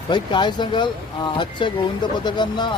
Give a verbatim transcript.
भाई काय सांगाल आजच्या गोविंद पथकांना